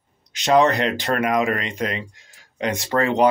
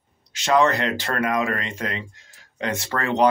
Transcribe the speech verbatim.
shower head turn out or anything and spray water